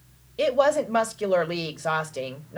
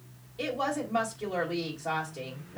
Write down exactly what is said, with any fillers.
It wasn't muscularly exhausting.